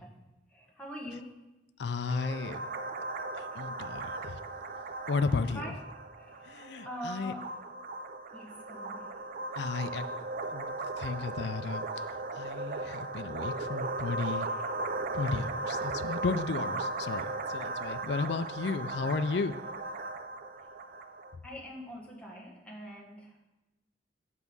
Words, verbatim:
How are you? I am tired. What about you? Fine. I Uh, yes, come on. I uh, think that uh, I have been awake for twenty twenty hours. That's why twenty-two hours. Sorry. So that's why. What about you? How are you? I am also tired and